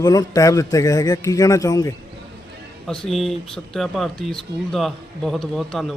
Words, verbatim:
ਵੱਲੋਂ ਟੈਬ ਦਿੱਤੇ ਗਏ ਹੈਗੇ, ਕੀ ਕਹਿਣਾ ਚਾਹੋਗੇ? ਅਸੀਂ ਸੱਤਿਆ ਭਾਰਤੀ ਸਕੂਲ ਦਾ ਬਹੁਤ ਬਹੁਤ ਧੰਨਵਾਦ